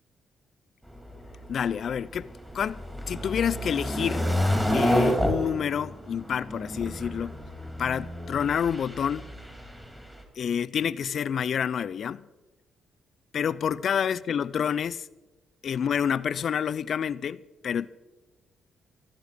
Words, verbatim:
Dale, a ver, ¿qué, cuán- si tuvieras que elegir eh, un número impar, por así decirlo, para tronar un botón, eh, tiene que ser mayor a nueve, ¿ya? Pero por cada vez que lo trones, eh, muere una persona, lógicamente, pero